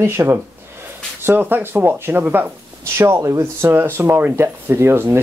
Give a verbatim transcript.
finish of them. So thanks for watching. I'll be back shortly with some, uh, some more in-depth videos and this